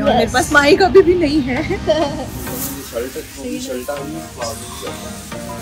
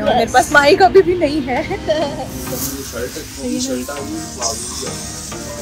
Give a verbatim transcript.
मेरे पास माइक अभी भी नहीं है।